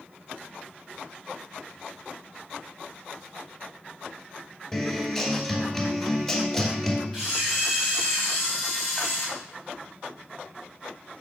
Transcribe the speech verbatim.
(no speech)